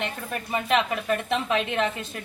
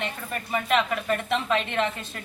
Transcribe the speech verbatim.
ఎక్కడ పెట్టమంటే అక్కడ పెడతాం. పైడి రాకేష్ రెడ్డి